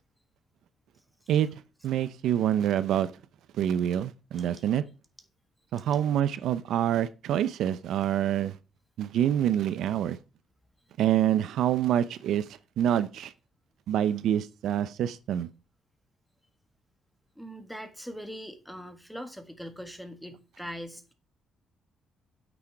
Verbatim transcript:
It makes you wonder about free will, doesn't it? So, how much of our choices are genuinely ours, and how much is nudged by this uh, system? Mm, that's a very uh, philosophical question. It tries